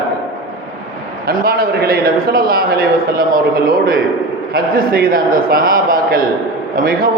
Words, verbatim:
அன்பானவர்களே, நபி ஸல்லல்லாஹு அலைஹி வஸல்லம் அவர்களோடு ஹஜ் செய்த அந்த சஹாபாக்கள் மிகவும்